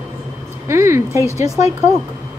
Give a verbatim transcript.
Mmm, tastes just like Coke.